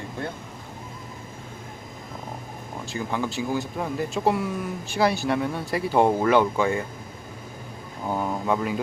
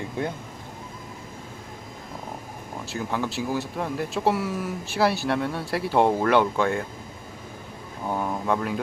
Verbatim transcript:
있고요. 어, 어, 지금 방금 진공에서 뚫었는데 조금 시간이 지나면은 색이 더 올라올 거예요. 어, 마블링도